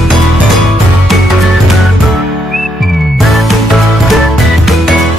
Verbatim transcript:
(no speech)